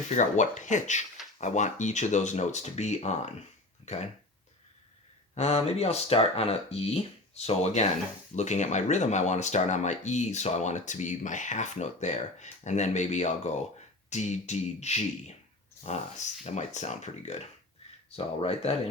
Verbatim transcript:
figure out what pitch I want each of those notes to be on, okay? Uh, maybe I'll start on an E. So again, looking at my rhythm, I want to start on my E, so I want it to be my half note there. And then maybe I'll go D, D, G. Ah, that might sound pretty good. So I'll write that in.